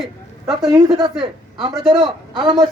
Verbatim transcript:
প্রাপ্ত ইউনিট আছে আমরা যেন আলামত